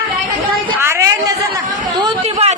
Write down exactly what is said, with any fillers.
अरे तू ती